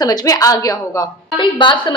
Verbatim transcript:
समझ में आ गया होगा। आप एक बात समझ